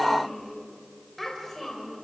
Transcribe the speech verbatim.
Action.